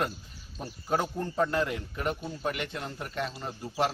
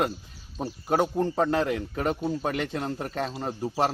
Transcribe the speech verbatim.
पण कडक ऊन पडणार आहे. कडक ऊन पडल्याच्या नंतर काय होणार, दुपार